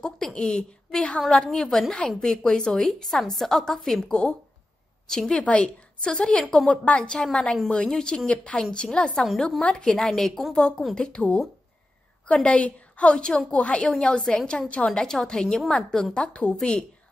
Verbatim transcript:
Cúc Tịnh Y vì hàng loạt nghi vấn hành vi quấy rối, sàm sỡ ở các phim cũ. Chính vì vậy, sự xuất hiện của một bạn trai màn ảnh mới như Trịnh Nghiệp Thành chính là dòng nước mắt khiến ai nấy cũng vô cùng thích thú. Gần đây, hậu trường của Hãy Yêu Nhau Dưới Ánh Trăng Tròn đã cho thấy những màn tương tác thú vị.